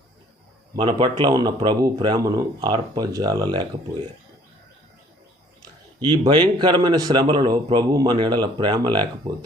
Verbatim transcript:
మన పట్ల ఉన్న ప్రభు ప్రేమను ఆర్పజాలలేకపోయారు. ఈ భయంకరమైన శ్రమలలో ప్రభు మన ఎడల ప్రేమ లేకపోతే